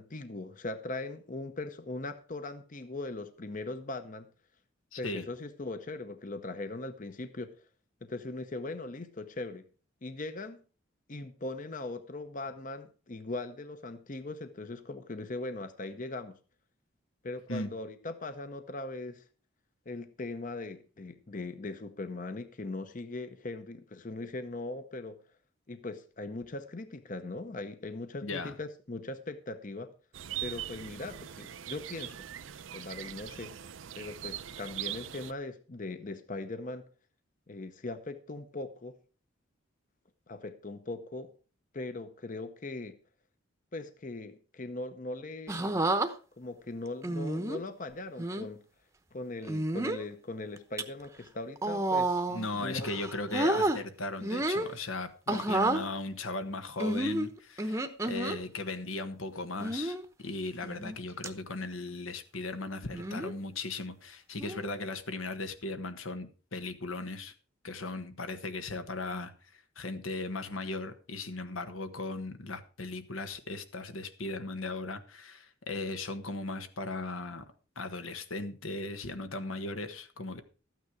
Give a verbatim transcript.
antiguo, o sea, traen un, perso- un actor antiguo de los primeros Batman, pues eso Sí, sí estuvo chévere porque lo trajeron al principio. Entonces uno dice, bueno, listo, chévere. Y llegan y ponen a otro Batman igual de los antiguos, entonces como que uno dice, bueno, hasta ahí llegamos. Pero mm, cuando ahorita pasan otra vez el tema de, de, de, de Superman y que no sigue Henry, pues uno dice no, pero, y pues hay muchas críticas, ¿no? Hay, hay muchas ya. críticas, mucha expectativa, pero pues mira, porque yo pienso, Álvaro, y no sé, pero pues también el tema de, de, de Spider-Man eh, sí afectó un poco, afectó un poco, pero creo que pues que, que no, no le, Ajá. como que no, no, no Mm, lo apañaron mm, con, con el, con mm. el, con el Spider-Man que está ahorita, pues, Oh. No, es que yo creo que Ah. acertaron, de hecho. Mm. O sea, cogieron Ajá. a un chaval más Ujú, joven ujú, ujú, eh, que vendía un poco más. ujú, Y la verdad que yo creo que con el Spider-Man ujú, acertaron muchísimo. Sí que es verdad que las primeras de Spider-Man son peliculones, que son, parece que sea para gente más mayor. Y sin embargo, con las películas estas de Spider-Man de ahora, eh, son como más para adolescentes, ya no tan mayores, como que.